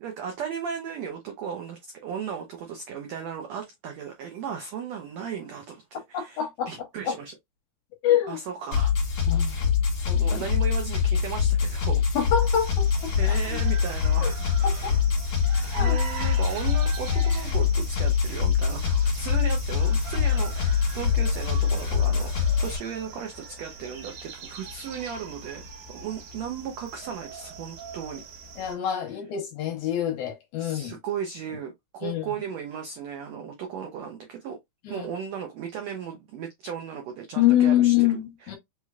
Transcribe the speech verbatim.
なんか当たり前のように男は女と付き合う、女は男と付き合うみたいなのがあったけど、え、今はそんなのないんだと思って、びっくりしました。あ、そうか。もう何も言わずに聞いてましたけど、えーみたいな。えー、なんか女、男の子と付き合ってるよみたいな。普通にあって、普通にあの、同級生の男の子があの、年上の彼氏と付き合ってるんだって普通にあるので、もう何も隠さないです、本当に。いや、まあいいですね、自由で。うすん。ごい自由。高う校ん。にもいますね。あの、男の子なんだけど、うもうん。女の子、見た目もめっちゃ女の子でちゃうんとギャルしてる。ん。